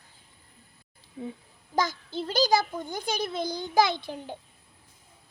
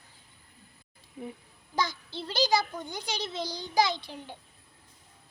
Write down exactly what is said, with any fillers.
ഇവിടെ ഇതാ പുതിയ ചെടി വലുതായിട്ടുണ്ട്.